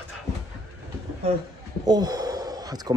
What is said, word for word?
Oh, het komt.